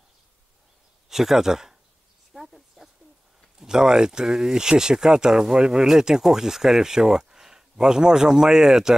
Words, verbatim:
Секатор. Секатор сейчас. Давай, ищи секатор. В летней кухне, скорее всего. Возможно, в моей это